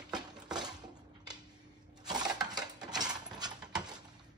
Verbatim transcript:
(no speech)